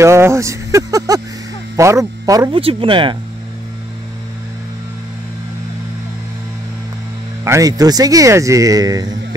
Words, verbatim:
야, 바로 바로 붙이쁘네. 아니 더 세게 해야지.